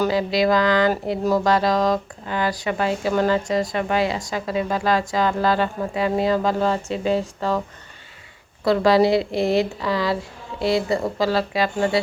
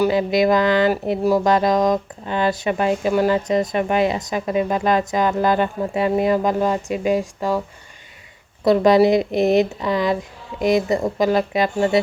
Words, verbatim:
Everyone, Eid মুবারক। আর সবাই কেমন আছো? সবাই আশা করি ভালো আছো। আল্লাহর রহমতে আমিও ভালো আছি। বেশ তো কোরবানির ঈদ, আর ঈদ উপলক্ষে আপনাদের